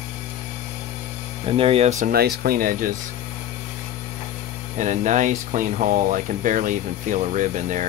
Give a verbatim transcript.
And there you have some nice clean edges and a nice clean hole. I can barely even feel a rib in there.